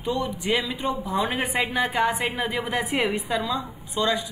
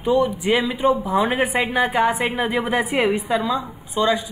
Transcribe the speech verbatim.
તો જે મિત્રો ભાવનગર સાઈડના કે આ સાઈડના જે બધા છે વિસ્તારમાં સૌરાષ્ટ્ર